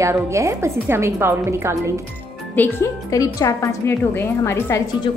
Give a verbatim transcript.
तैयार हो गया है, बस इसे हम एक बाउल में निकाल लेंगे। देखिए करीब चार पाँच मिनट हो गए हैं हमारी सारी चीजों को